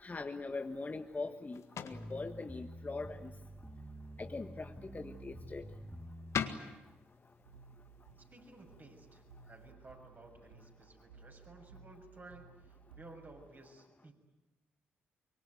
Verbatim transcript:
having our morning coffee on a balcony in Florence. I can practically taste it. Speaking of taste, have you thought about any specific restaurants you want to try beyond the obvious pizza?